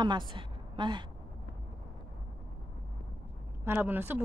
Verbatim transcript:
masa. Mana? Mana bunun su?